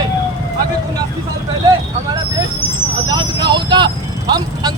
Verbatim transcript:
अभी उनासी साल पहले हमारा देश आजाद ना होता, हम